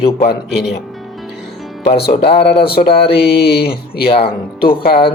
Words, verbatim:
kehidupan ini. Para saudara dan saudari yang Tuhan